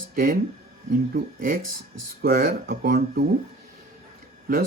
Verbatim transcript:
ten into x square upon two plus